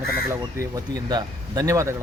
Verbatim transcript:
ಸಂಘಟನೆಗಳ ವತಿಯಿಂದ ಧನ್ಯವಾದಗಳು.